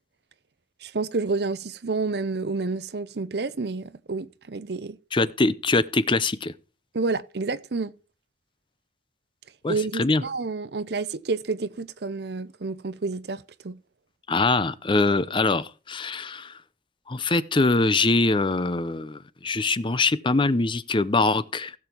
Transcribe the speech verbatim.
Je pense que je reviens aussi souvent aux mêmes aux mêmes sons qui me plaisent, mais heu, oui, avec des Tu as tes tu as tes classiques. Voilà, exactement. Ouais, Et c'est très bien. justement en en classique, qu'est-ce que tu écoutes comme, heu, comme compositeur plutôt? Ah, heu, alors, en fait, heu, j'ai, heu, je suis branché pas mal musique baroque.